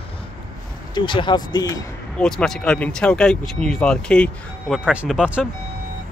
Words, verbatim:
You also have the automatic opening tailgate, which you can use via the key or by pressing the button.